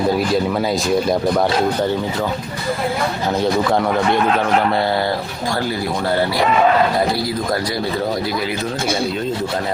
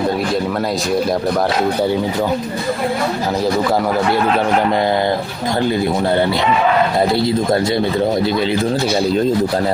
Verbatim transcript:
અંદર વિડીયોની મનાઈ છે એટલે આપણે બહારથી ઉતારી મિત્રો. અને જે દુકાનો તો બે દુકાનો તમે ફરી લીધી ઉનાળાની. આ ત્રીજી દુકાન છે મિત્રો, હજી કંઈ લીધું નથી, ખાલી જોયું દુકાને.